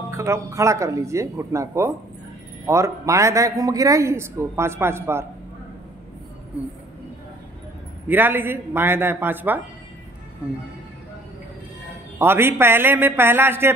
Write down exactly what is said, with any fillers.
खड़ा कर लीजिए घुटना को और बाएं दाएं घूम गिराइए इसको पांच पांच बार। गिरा लीजिए बाएं दाएं पांच बार। अभी पहले में पहला स्टेप